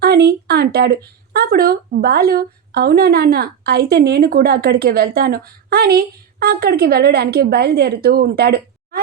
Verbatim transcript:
అని అంటాడు. అప్పుడు బాలు అవునా నాన్న, అయితే నేను కూడా అక్కడికి వెళ్తాను అని అక్కడికి వెళ్ళడానికి బయలుదేరుతూ ఉంటాడు.